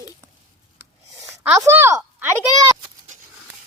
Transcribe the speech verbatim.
അഫോ അടിക്കരുത്.